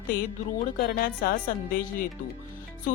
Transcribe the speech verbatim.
ते दृढ करण्याचा संदेश देतो.